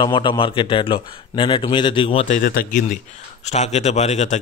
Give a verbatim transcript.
టమాటా market యార్డ్లో నిన్నటి మీద దిగుమతి అయితే తగ్గింది. స్టాక్ అయితే భారీగా తగ్గింది.